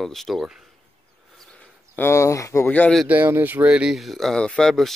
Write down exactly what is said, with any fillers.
of the store. Uh, but we got it down. It's ready. Uh, Fabulous